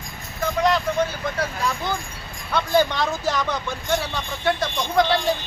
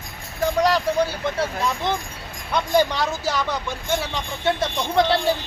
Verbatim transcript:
कमळासमोरील button दाबून आपले मारुती आबा बनकर यांना प्रचंड बहुमतांनी